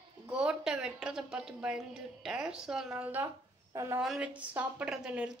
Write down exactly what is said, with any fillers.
கோட்டை வெட்டுறதை பார்த்து பயந்துட்டேன். ஸோ அதனால தான் நான் நான்வெஜ் சாப்பிட்றத நிறுத்தி